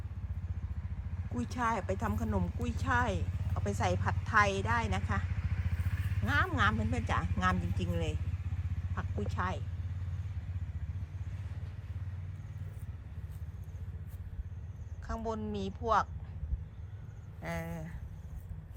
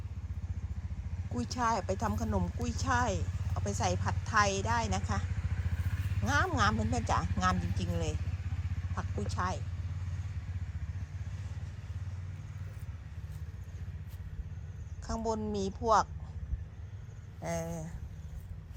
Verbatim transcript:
กุ้ยช่ายไปทำขนมกุ้ยช่ายเอาไปใส่ผัดไทยได้นะคะงามงามเพื่อนๆจ๋างามจริงๆเลยผักกุ้ยช่ายข้างบนมีพวกเอ่อ